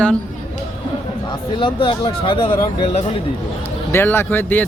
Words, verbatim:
আসছিলাম তো এক লাখ ষাট হাজার, দেড় লাখ হলে দিয়ে দেড় লাখ হয়ে দিয়ে